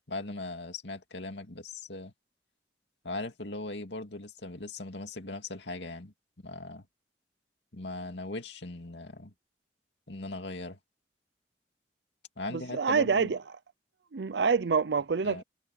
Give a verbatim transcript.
بعد ما سمعت كلامك، بس عارف اللي هو ايه، برضه لسه لسه متمسك بنفس الحاجة يعني. ما ما نويتش ان ان انا اغيرها. عندي بس حتة عادي برضه. عادي. م- عادي، ما ما كلنا